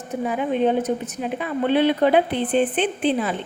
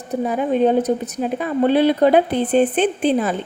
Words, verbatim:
చూస్తున్నారా వీడియోలో చూపించినట్టుగా ఆ ముళ్ళులు కూడా తీసేసి తినాలి.